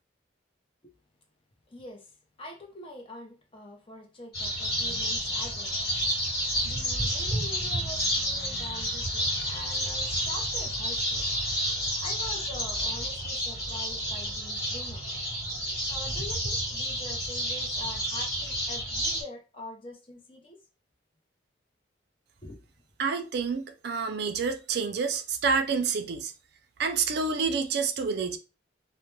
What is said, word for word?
Yes, I took my aunt uh, for a checkup a few months ago. The daily mirror was cleaner than before, and uh, staff were helpful. I was uh, honestly surprised by the improvement. Uh, do you think these uh, changes are happening everywhere or just in cities? I think uh, major changes start in cities and slowly reaches to village.